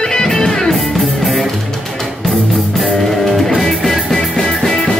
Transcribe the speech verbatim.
(no speech)